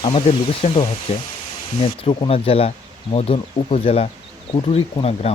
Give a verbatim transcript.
আমাদের লোকেশনটা হচ্ছে নেত্রকোনা জেলা মদন উপজেলা কুটুরিকোনা গ্রাম।